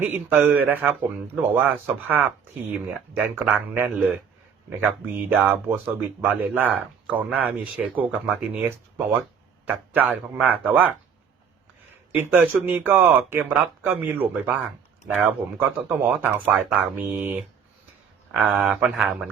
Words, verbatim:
ที่อินเตอร์นะครับผมต้องบอกว่าสภาพทีมเนี่ยแดนกลางแน่นเลยนะครับวีดาโบโซวิชบาเลล่ากองหน้ามีเชโกกับมาร์ติเนสบอกว่าจัดจ้านมากๆแต่ว่าอินเตอร์ชุดนี้ก็เกมรับก็มีหลุดไปบ้างนะครับผมก็ต้องบอกว่าต่างฝ่ายต่างมีอ่าปัญหาเหมือน